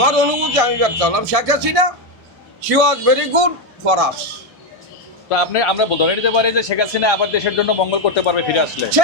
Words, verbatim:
আমার অনুভূতি আমি ব্যক্ত করলাম, Sheikh Hasina she was very good for us. তো আপনি আমরা ধরে নিতে পারি যে শেখ হাসিনা আবার দেশের জন্য মঙ্গল করতে পারবে ফিরে আসলে।